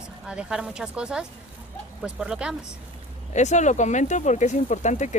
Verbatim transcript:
a dejar muchas cosas, pues por lo que amas. Eso lo comento porque es importante que